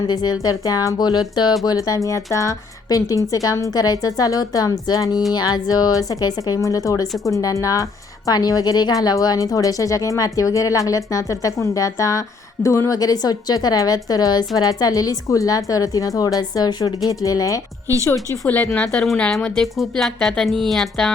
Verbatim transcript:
दिसेल तर त्या बोलत बोलत आम्ही आता पेंटिंगचं काम करायचं चालू होतं आमचं. आणि आज सकाळी सकाळी म्हणलं थोडंसं कुंड्यांना पाणी वगैरे घालावं आणि थोड्याशा ज्या काही माती वगैरे लागल्यात ना तर त्या कुंड्या आता धुवून वगैरे स्वच्छ कराव्यात. तर स्वरा चाललेली स्कूलला, तर तिनं थोडंसं शूट घेतलेलं आहे. ही शोची फुलं आहेत ना तर उन्हाळ्यामध्ये खूप लागतात आणि आता